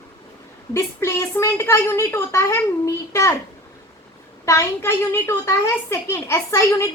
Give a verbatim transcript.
displacement का unit होता है मीटर, टाइम का यूनिट होता है सेकेंड, एसआई यूनिट